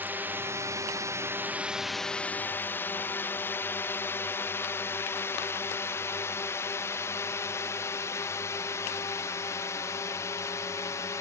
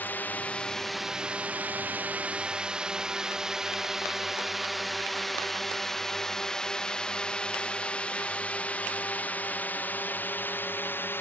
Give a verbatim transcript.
(no speech)